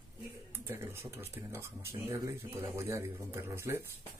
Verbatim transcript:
ya que los otros tienen la hoja más endeble y se puede abollar y romper los L E Ds.